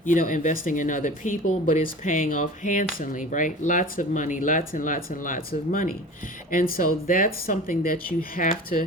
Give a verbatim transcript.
you know, investing in other people, but it's paying off handsomely, right? Lots of money, lots and lots and lots of money. And so that's something that you have to